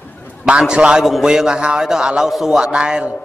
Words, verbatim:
ban slide vùng viên ở hai đó à lâu xua đai